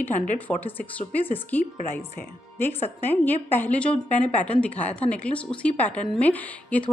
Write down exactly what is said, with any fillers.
Eight hundred forty six rupees इसकी price है। देख सकते हैं ये पहले जो मैंने पैटर्न दिखाया था नेकलेस, उसी पैटर्न में ये थोड़ा